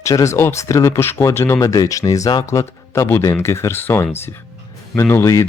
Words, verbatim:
Через обстріли пошкоджено медичний заклад та будинки херсонців. Минулої